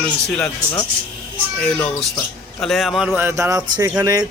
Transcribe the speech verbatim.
কিছুই লাগবে না, এই হলো অবস্থা। তাহলে আমার দাঁড়াচ্ছে এখানে